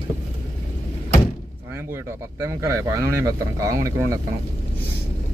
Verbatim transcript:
സമയം പോയിട്ടോ, പത്തേ മുക്കാലായി. പതിനൊന്ന് മണിയാകുമ്പോൾ എത്തണം, കാൽ മണിക്കൂർ കൊണ്ട് എത്തണം.